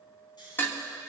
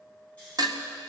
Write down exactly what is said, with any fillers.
(no speech)